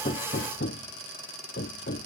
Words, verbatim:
(no speech)